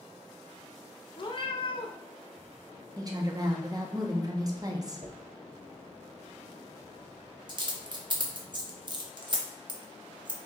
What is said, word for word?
He turned around without moving from his place.